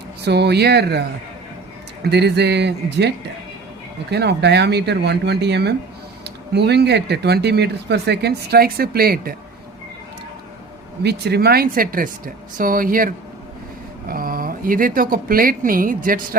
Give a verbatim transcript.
So here uh, there is a jet, okay, now of diameter one hundred twenty millimeters, moving at twenty meters per second, strikes a plate which remains at rest. So here uh, ఏదైతే ఒక ప్లేట్ని jet